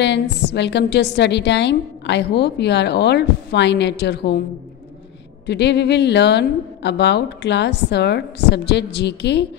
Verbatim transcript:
Friends, welcome to study time. I hope you are all fine at your home. Today we will learn about class third subject G K